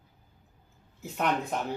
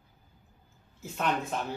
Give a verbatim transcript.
อีสานอีสาน